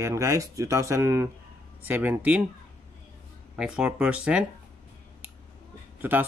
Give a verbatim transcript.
Ayan guys, twenty seventeen may four percent, twenty